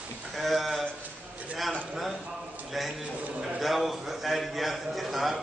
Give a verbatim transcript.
الآن احنا نبدأ في آليات انتخاب